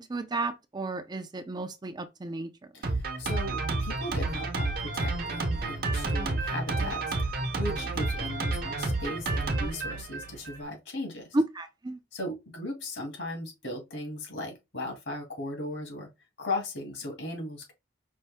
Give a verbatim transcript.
to adapt, or is it mostly up to nature? So people can help by protecting extreme habitats, which gives animals more space and resources to survive changes. Okay. So groups sometimes build things like wildfire corridors or crossings so animals